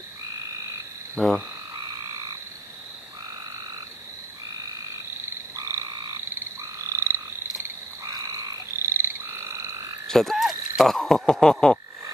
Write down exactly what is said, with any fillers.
Ja. Så att... Oh,